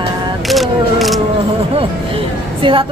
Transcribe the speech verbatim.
Aduh. Si satu